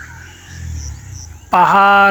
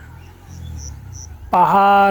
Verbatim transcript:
পাহাড়